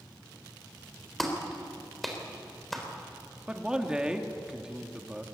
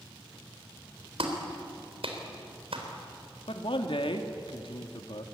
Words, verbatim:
But one day, continued the buck,